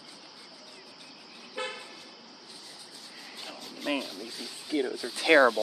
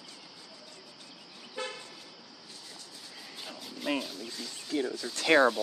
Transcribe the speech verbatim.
Oh man, these mosquitoes are terrible.